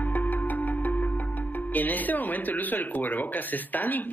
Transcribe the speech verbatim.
En este momento el uso del cubrebocas es tan importante